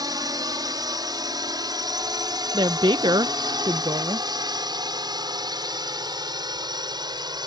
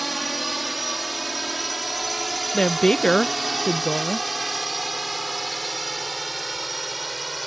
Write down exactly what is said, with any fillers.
They're bigger, the door.